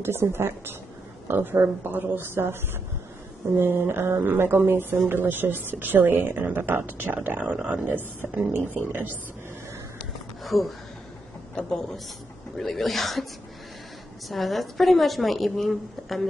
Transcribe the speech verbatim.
disinfect all of her bottle stuff. And then um, Michael made some delicious chili, and I'm about to chow down on this amazingness. Whew. The bowl was really, really hot. So that's pretty much my evening. I'm